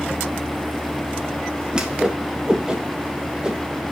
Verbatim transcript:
(no speech)